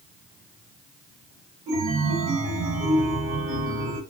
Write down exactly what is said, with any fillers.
(no speech)